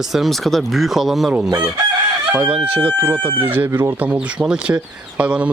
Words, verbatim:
Beslerimiz kadar büyük alanlar olmalı. Hayvan içeride tur atabileceği bir ortam oluşmalı ki hayvanımız